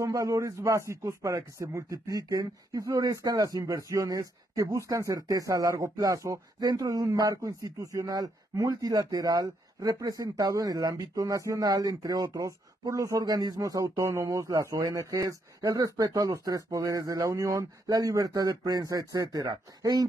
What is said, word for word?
Son valores básicos para que se multipliquen y florezcan las inversiones que buscan certeza a largo plazo dentro de un marco institucional multilateral representado en el ámbito nacional, entre otros, por los organismos autónomos, las O N Ges, el respeto a los tres poderes de la Unión, la libertad de prensa, etcétera, e